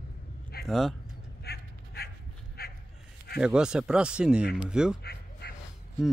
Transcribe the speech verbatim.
Tá? O negócio é pra cinema, viu?